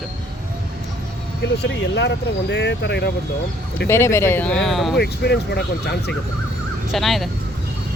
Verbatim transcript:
ಕೆಲವು ಸರಿ ಎಲ್ಲರ ಹತ್ರ ಒಂದೇ ಥರ ಇರೋ ಬದಲು ಬೇರೆ ಬೇರೆ ನಮಗೂ ಎಕ್ಸ್ಪೀರಿಯನ್ಸ್ ಮಾಡೋಕೆ ಒಂದು ಚಾನ್ಸ್ ಸಿಗುತ್ತೆ. ಚೆನ್ನಾಗಿದೆ.